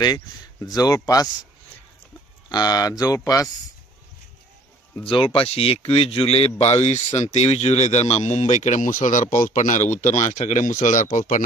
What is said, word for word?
जवळपास जवळपास जवळपास एकवीस जुलै बावीस आणि तेवीस जुलै दरम्यान मुंबईकडे मुसळधार पाऊस पडणार, उत्तर महाराष्ट्राकडे मुसळधार पाऊस पडणार.